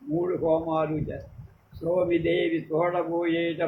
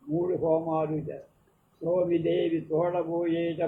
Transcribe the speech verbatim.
మూడు హోమాలు చేస్తారు. సోమిదేవి తోడబోయేట